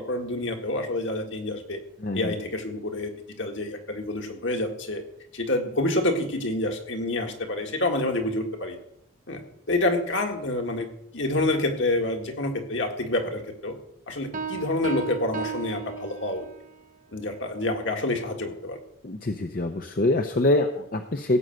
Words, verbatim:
Corporate দুনিয়াতেও আসলে যা, যা চেঞ্জ আসবে, হুম, এআই হুম। থেকে শুরু করে ডিজিটাল যে একটা রিভলিউশন হয়ে যাচ্ছে, সেটা ভবিষ্যতেও কি, কি চেঞ্জ আস নিয়ে আসতে পারে সেটাও মাঝে, মাঝে বুঝে উঠতে পারি। হ্যাঁ? তো এটা আমি কার আ মানে এ ধরনের ক্ষেত্রে বা যেকোনো ক্ষেত্রেই আর্থিক ব্যাপারের ক্ষেত্রেও আসলে কি ধরনের লোকের পরামর্শ নেওয়াটা ভালো হওয়া উচিত? যেটা যে আমাকে আসলেই সাহায্য করতে পারবে? জি, জি, জি, অবশ্যই। আসলে আপনি সেই